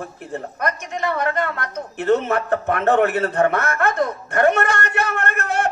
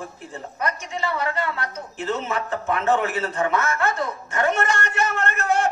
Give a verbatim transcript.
ಹೊಕ್ಕಿದಿಲ್ಲ ಹೊಕ್ಕಿದಿಲ್ಲ ಹೊರಗ ಮಾತು ಇದು ಮತ್ತ ಪಾಂಡವರೊಳಗಿನ ಧರ್ಮ. ಹೌದು ಧರ್ಮರಾಜ ಒಳಗ